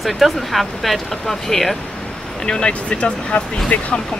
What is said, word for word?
So it doesn't have the bed above here, and you'll notice it doesn't have the big hump on